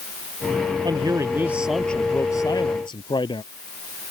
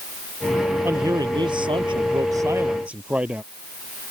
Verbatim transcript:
Unhearing this, Sancho broke silence and cried out,